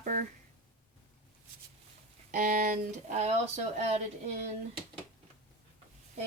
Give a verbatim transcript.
And I also added in